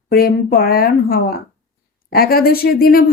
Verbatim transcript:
প্রেম পরায়ণ হওয়া। একাদশীর দিনে